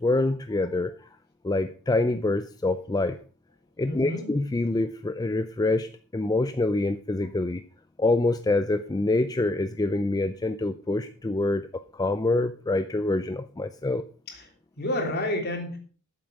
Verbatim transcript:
swirl together like tiny bursts of life. It makes me feel ref- refreshed emotionally and physically, almost as if nature is giving me a gentle push toward a calmer, brighter version of myself. You are right, and